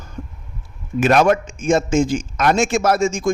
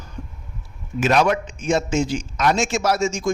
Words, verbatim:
गिरावट या तेजी आने के बाद यदि कोई